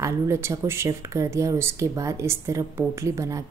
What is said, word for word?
आलू लच्छा को शिफ्ट कर दिया और उसके बाद इस तरफ पोटली बना